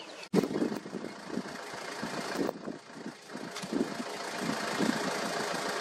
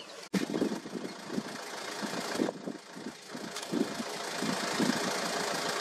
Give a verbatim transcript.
(no speech)